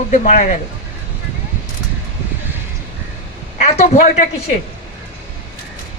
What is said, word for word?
মধ্যে মারা গেল। এত ভয়টা কিসের?